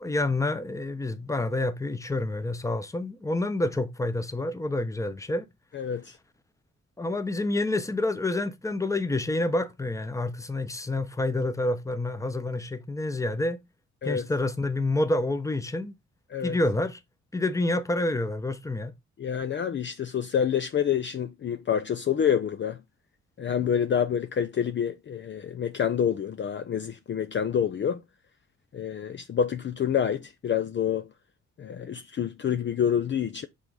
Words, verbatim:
Yanına e, biz bana da yapıyor, içiyorum öyle sağ olsun. Onların da çok faydası var. O da güzel bir şey. Evet. Ama bizim yeni nesil biraz özentiden dolayı gidiyor. Şeyine bakmıyor yani artısına, eksisine, faydalı taraflarına, hazırlanış şeklinden ziyade gençler Evet. arasında bir moda olduğu için Evet. gidiyorlar. Bir de dünya para veriyorlar dostum ya. Yani abi işte sosyalleşme de işin bir parçası oluyor ya burada. Hem böyle daha böyle kaliteli bir e, mekanda oluyor. Daha nezih bir mekanda oluyor. E, işte Batı kültürüne ait biraz da o e, üst kültür gibi görüldüğü için.